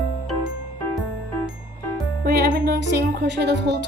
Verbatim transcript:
Wait, I've been doing single crochet this whole